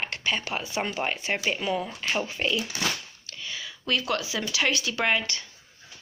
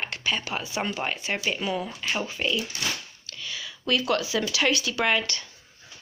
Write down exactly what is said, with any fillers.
black pepper Sunbites, so a bit more healthy. We've got some toasty bread,